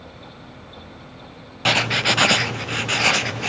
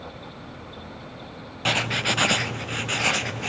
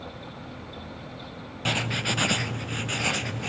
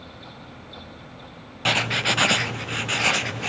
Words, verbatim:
(no speech)